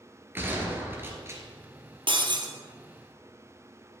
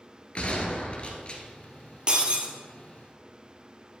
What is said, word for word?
(no speech)